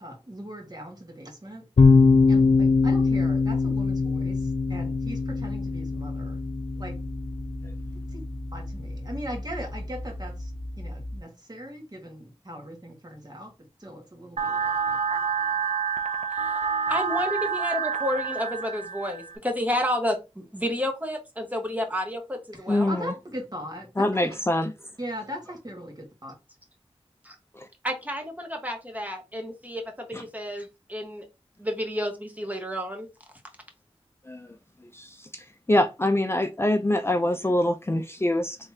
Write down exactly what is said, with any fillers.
uh, lured down to the basement. And, like, I don't care. That's a woman's voice, and he's pretending to be his mother. Like, it seems odd to me. I mean, I get it. I get that that's, you know, necessary, given how everything turns out, but still, it's a little bit... I wondered if he had a recording of his mother's voice, because he had all the video clips, and so would he have audio clips as well? Mm. Oh, that's a good thought. That that's makes sense. Yeah, that's actually a really good thought. I kind of want to go back to that and see if it's something he says in the videos we see later on. Uh, please. Yeah, I mean, I, I admit I was a little confused